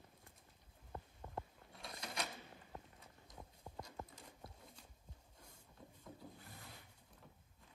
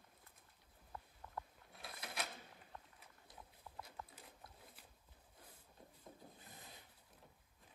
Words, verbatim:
(no speech)